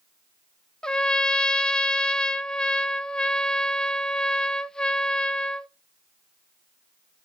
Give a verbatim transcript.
(no speech)